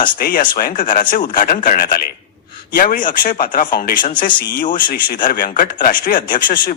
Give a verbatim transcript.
हस्ते या स्वयंकघराचे उद्घाटन करण्यात आले। यावेळी अक्षय पात्रा फाउंडेशनचे सीईओ श्री श्रीधर व्यंकट, राष्ट्रीय अध्यक्ष श्री